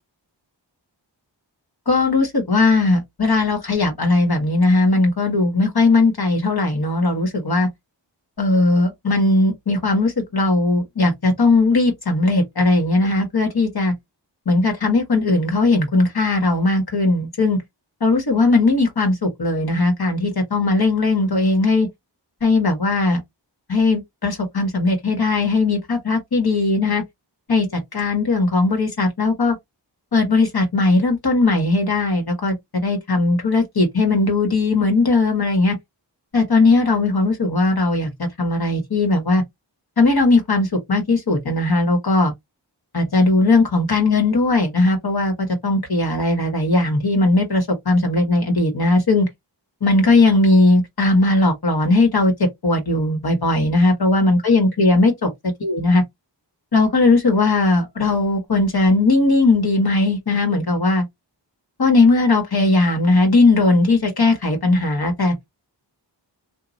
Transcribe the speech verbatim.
ก็รู้สึกว่าเวลาเราขยับอะไรแบบนี้นะคะมันก็ดูไม่ค่อยมั่นใจเท่าไรเนาะเรารู้สึกว่าเอ่อมันมีความรู้สึกเราอยากจะต้องรีบสำเร็จอะไรอย่างเงี้ยนะคะเพื่อที่จะเหมือนกับทำให้คนอื่นเขาเห็นคุณค่าเรามากขึ้นซึ่งเรารู้สึกว่ามันไม่มีความสุขเลยนะคะการที่จะต้องมาเร่งๆตัวเองให้ให้แบบว่าให้ประสบความสำเร็จให้ได้ให้มีภาพลักษณ์ที่ดีนะคะให้จัดการเรื่องของบริษัทแล้วก็ เปิดบริษัทใหม่เริ่มต้นใหม่ให้ได้แล้วก็จะได้ทำธุรกิจให้มันดูดีเหมือนเดิมอะไรอย่างเงี้ยแต่ตอนเนี้ยเรามีความรู้สึกว่าเราอยากจะทำอะไรที่แบบว่าทำให้เรามีความสุขมากที่สุดอะนะคะแล้วก็อาจจะดูเรื่องของการเงินด้วยนะคะเพราะว่าก็จะต้องเคลียร์อะไรหลายๆอย่างที่มันไม่ประสบความสำเร็จในอดีตนะคะซึ่งมันก็ยังมีตามมาหลอกหลอนให้เราเจ็บปวดอยู่บ่อยๆนะคะเพราะว่ามันก็ยังเคลียร์ไม่จบสักทีนะคะ เราก็เลยรู้สึกว่าเราควรจะนิ่งๆดีไหมนะคะเหมือนกับว่าก็ในเมื่อเราพยายามนะคะดิ้นรนที่จะแก้ไขปัญหาแต่